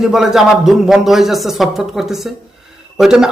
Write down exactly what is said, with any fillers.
বলে যে আমার ধুম বন্ধ হয়ে যাচ্ছে, ছটফট করতেছে, ওইটা